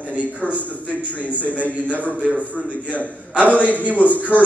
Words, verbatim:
and he cursed the fig tree and said, may you never bear fruit again. I believe he was cursed